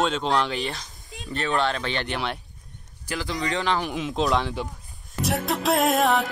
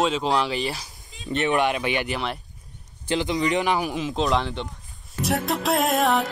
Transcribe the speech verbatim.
वो देखो वहाँ गई है, ये उड़ा रहे भैया जी हमारे। चलो तुम वीडियो ना हम उनको उड़ाने दो।